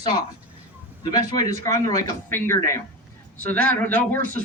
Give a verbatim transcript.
soft. The best way to describe them, they're like a fingernail. So that the horses